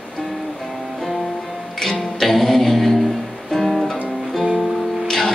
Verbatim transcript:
그땐